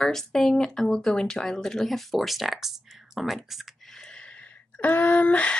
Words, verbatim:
first thing I will go into, I literally have four stacks on my desk. Um,